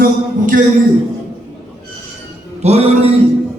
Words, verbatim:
Mkeni Toyoni